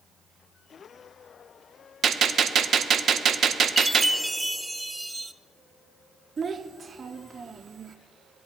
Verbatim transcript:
Muttern.